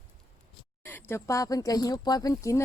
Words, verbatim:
เจ้าปลาเป็นกระหิวปล่อยเป็นกิน